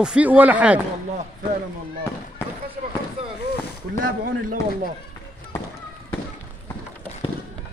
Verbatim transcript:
توفيق ولا حاجه فعلا والله فعلا والله. الخشبه خمسه كلها بعون الله والله.